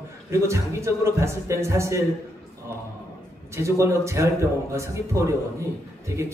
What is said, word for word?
그리고 장기적으로 봤을 때는 사실 어, 제주권역 재활병원과 서귀포의료원이 되게